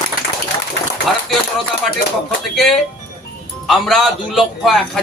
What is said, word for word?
ভারতীয় জনতা পার্টির পক্ষ থেকে আমরা দু লক্ষ এক